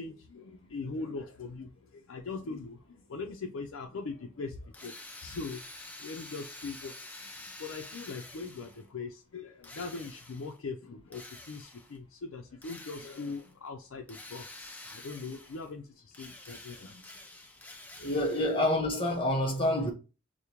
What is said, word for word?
change a whole lot from you. I just don't know. But let me say, for instance, I've not been depressed before. So let me just say that. But I feel like when you are depressed, that's when you should be more careful of the things you think so that you don't just go outside the box. I don't know. Do you have anything to say regarding that? Yeah, yeah, I understand. I understand